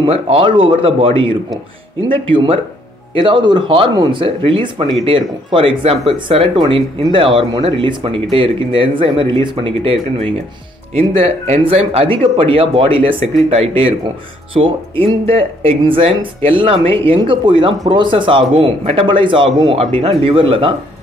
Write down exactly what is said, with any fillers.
Tumour all over the பாடி இருக்கும். இந்த tumour ஏதாவது ஒரு ஹார்மோன்ஸை ரிலீஸ் பண்ணிக்கிட்டே இருக்கும். ஃபார் எக்ஸாம்பிள் செரட்டோனின் இந்த ஹார்மோனை ரிலீஸ் பண்ணிக்கிட்டே இருக்குது, இந்த என்சைமை ரிலீஸ் பண்ணிக்கிட்டே இருக்குன்னு வைங்க. இந்த என்சைம் அதிகப்படியாக பாடியில் செக்ரேட் ஆகிட்டே இருக்கும். ஸோ இந்த என்சைம்ஸ் எல்லாமே எங்கே போய் தான் ப்ரோசஸ் ஆகும், மெட்டபலைஸ் ஆகும் அப்படின்னா லிவரில் தான்